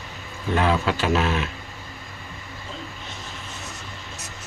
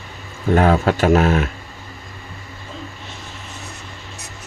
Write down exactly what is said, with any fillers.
ลาวพัฒนา